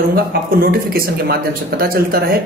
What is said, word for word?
करूंगा, आपको नोटिफिकेशन के माध्यम से पता चलता रहे।